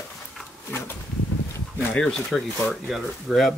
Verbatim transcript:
Yeah. Now here's the tricky part. You got to grab